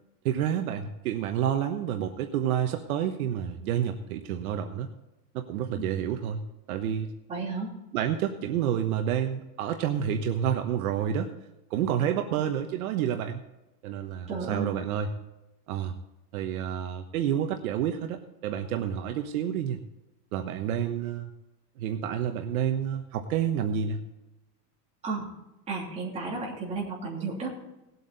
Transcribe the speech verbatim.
Thiệt ra á bạn, chuyện bạn lo lắng về một cái tương lai sắp tới khi mà gia nhập thị trường lao động đó, nó cũng rất là dễ hiểu thôi. Tại vì Vậy hả? bản chất những người mà đang ở trong thị trường lao động rồi đó, cũng còn thấy bấp bênh nữa chứ nói gì là bạn. Cho nên là hông Trời sao ơi! đâu bạn ơi. Ờ, thì, ờ, cái gì cũng có cách giải quyết hết á. Để bạn cho mình hỏi chút xíu đi nha, là bạn đang, ơ hiện tại là bạn đang, ơ, học cái ngành gì nè? Ờ, à, hiện tại đó bạn thì mình đang học ngành dược đó.